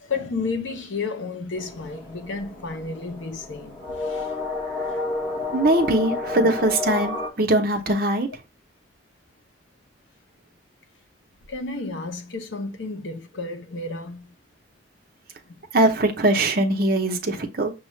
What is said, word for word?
But maybe here on this mic we can finally be seen. Maybe for the first time, we don't have to hide. Can I ask you something difficult, Mira? Every question here is difficult.